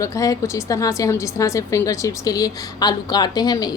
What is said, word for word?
रखा है। कुछ इस तरह से हम जिस तरह से फिंगर चिप्स के लिए आलू काटते हैं, मैं